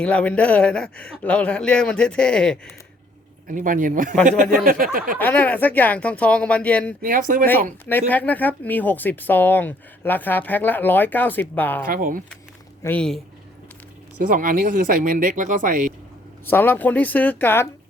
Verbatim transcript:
ลาเวนเดอร์นะเราเรียกมันเท่ๆอันนี้บานเย็นวะบานบานเย็นอันนั้นสักอย่างทองทองกับบานเย็นนี่ครับซื้อไปสองในแพ็คนะครับมีหกสิบซองราคาแพ็คละหนึ่งร้อยเก้าสิบบาทครับผมนี่ซื้อสองอันนี้ก็คือใส่เมนเด็กแล้วก็ใส่สำหรับคนที่ซื้อการ์ด